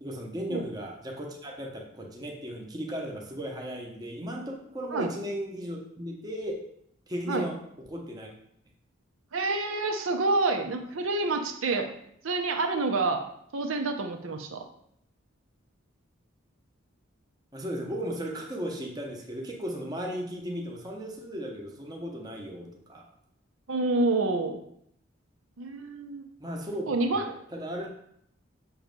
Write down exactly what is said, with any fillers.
要はその電うん。力が、じゃあこっちなくなったらこっちねっていう風に切り替わるのがすごい早いんで、今のところもうはい。いちねん以上住んでて、停電ははい。起こってない。へえ、すごい。なんか古い町って普通にあるのが当然だと思ってました。まあ、そうですね。僕もそれ覚悟していたんですけど、結構その周りに聞いてみても、さんねん住んでたけどそんなことないよとか、おお。ねえ。まあそ結構うかも。日本、ただある、